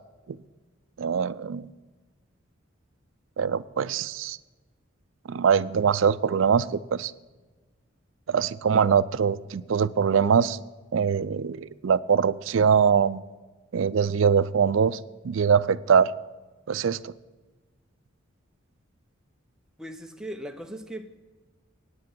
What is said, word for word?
Eh, pero pues hay demasiados problemas que pues, así como en otros tipos de problemas, eh, la corrupción, eh, desvío de fondos llega a afectar pues esto. Pues es que la cosa es que